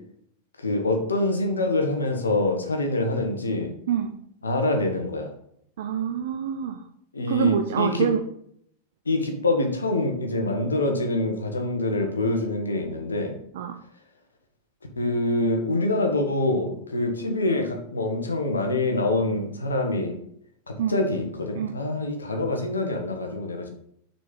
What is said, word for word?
그 어떤 생각을 하면서 살인을 하는지 응. 알아내는 거야. 아. 그게 이 뭐지? 이 어, 기 제 이 기법이 처음 이제 만들어지는 과정들을 보여주는 게 있는데 아. 그 우리나라도 그 티비에 가 뭐 엄청 많이 나온 사람이 응. 갑자기 있거든. 응. 아 이 단어가 생각이 안 나 가지고 내가 지